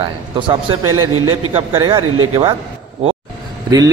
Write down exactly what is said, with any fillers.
है। तो सबसे पहले रिले पिकअप करेगा, रिले के बाद वो रिले